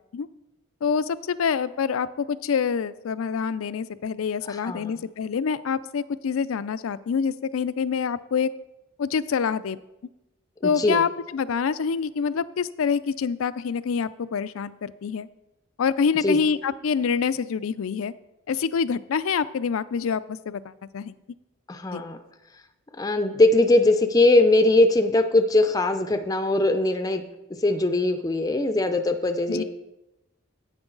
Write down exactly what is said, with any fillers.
हुँ। तो सबसे प पर आपको कुछ समाधान देने से पहले या सलाह देने से हाँ। पहले मैं आपसे कुछ चीज़ें जानना चाहती हूँ, जिससे कहीं न कहीं मैं आपको एक उचित सलाह दे पाऊँ। तो क्या आप जी। मुझे बताना चाहेंगी कि मतलब किस तरह की चिंता कहीं न कहीं आपको परेशान करती है? और कहीं न कहीं जी। आपके निर्णय से जुड़ी हुई है? ऐसी कोई घटना है आपके दिमाग में जो आप मुझसे बताना चाहेंगी? जी। हाँ। अ, देख लीजिए जैसे कि मेरी ये चिंता कुछ ख़ास घटना और निर्णय से जुड़ी हुई है ज़्यादातर पर जैसे जी।